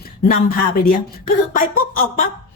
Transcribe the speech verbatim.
นำพาไปเลี้ยงก็คือไปปุ๊บออกปั๊บ